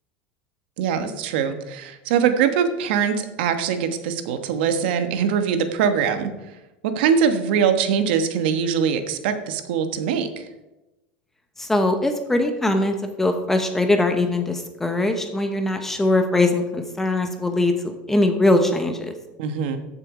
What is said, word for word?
Yeah, that's true. So, if a group of parents actually gets the school to listen and review the program, what kinds of real changes can they usually expect the school to make? So it's pretty common to feel frustrated or even discouraged when you're not sure if raising concerns will lead to any real changes. Hmm.